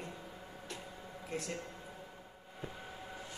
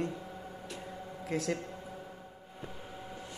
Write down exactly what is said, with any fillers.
Oke, sip.